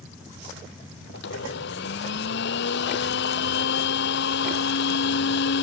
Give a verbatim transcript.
(no speech)